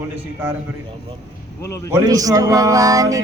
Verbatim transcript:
बोले Shri car police भगवान